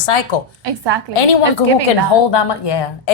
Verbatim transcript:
cycle. Exactly. Anyone who can hold that much, yeah.